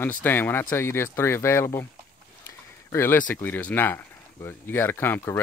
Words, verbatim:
Understand, when I tell you there's three available, realistically there's not. But you got to come correct.